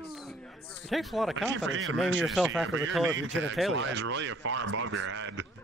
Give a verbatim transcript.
It takes a lot of confidence to name yourself after the color of your genitalia. It's really far above your head.